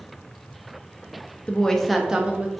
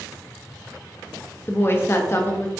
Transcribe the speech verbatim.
The boys sat double with